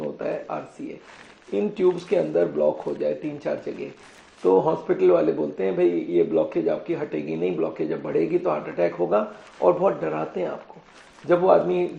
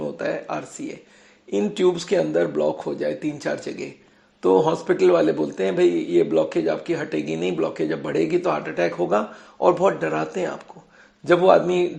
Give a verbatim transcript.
होता है आरसीए। इन ट्यूब्स के अंदर ब्लॉक हो जाए तीन चार जगह तो हॉस्पिटल वाले बोलते हैं भाई ये ब्लॉकेज आपकी हटेगी नहीं, ब्लॉकेज जब बढ़ेगी तो हार्ट अटैक होगा, और बहुत डराते हैं आपको। जब वो आदमी